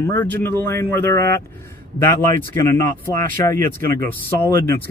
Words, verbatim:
merge into the lane where they're at, that light's gonna not flash at you. It's gonna go solid and it's